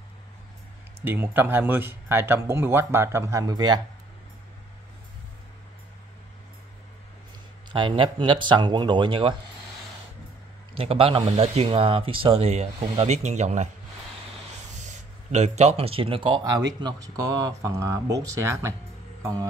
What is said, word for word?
Điện một trăm hai mươi, hai trăm bốn mươi oát, ba trăm hai mươi vê a. Hai nếp nếp sần quân đội nha các bác. Nếu các bác nào mình đã chuyên uh, fixer thì cũng đã biết những dòng này. Đời chót machine nó có a u ích, nó sẽ có phần uh, bốn xê hát này. Còn